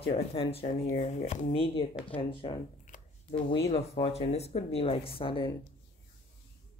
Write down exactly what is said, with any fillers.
your attention here, your immediate attention. The Wheel of Fortune. This could be like sudden.